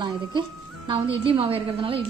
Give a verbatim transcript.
இதுக்கு நான் வந்து இட்லி மாவு இருக்கிறதுனால